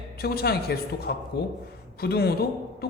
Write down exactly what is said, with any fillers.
최고차량의 개수도 같고 부등호도